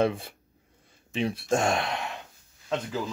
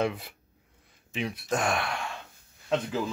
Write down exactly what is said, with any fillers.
I've been, uh, I have to go